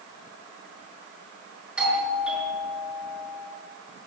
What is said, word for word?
(no speech)